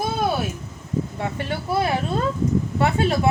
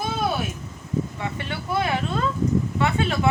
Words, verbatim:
কই বাফেলো কই আরু বাফেলো